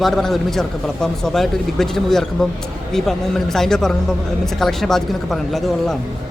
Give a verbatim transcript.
ഒരുപാട് പടങ്ങൾ ഒരുമിച്ച് ഇറക്കുമ്പോൾ അപ്പം സ്വാഭാവികമായിട്ട് ഒരു ബിഗ് ബഡ്ജറ്റ് മൂവി ഇറക്കുമ്പം ഈ മീൻസ് അതിൻ്റെ പറയുമ്പം മീൻസ് കളക്ഷനെ ബാധിക്കുന്നൊക്കെ പറഞ്ഞില്ല അത് കൊള്ളാം.